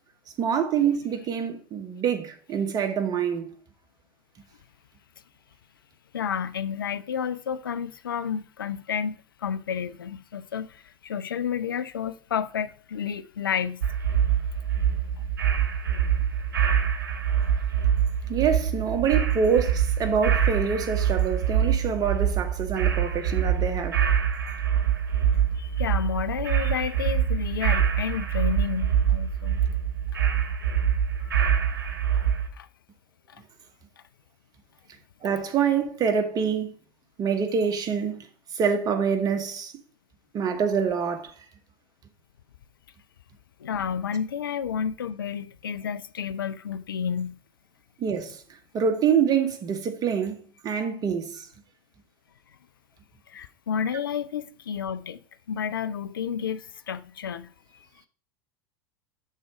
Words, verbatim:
Small things became big inside the mind. Yeah, anxiety also comes from constant comparison. So, so social media shows perfect li- lives. Yes, nobody posts about failures or struggles. They only show about the success and the perfection that they have. Yeah, modern anxiety is real and draining also. That's why therapy, meditation, self awareness matters a lot. Yeah, one thing I want to build is a stable routine. Yes, routine brings discipline and peace. Modern life is chaotic, but a routine gives structure.